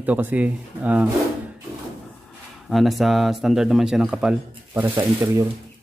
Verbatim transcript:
Ito kasi uh, uh, nasa standard naman siya ng kapal para sa interior.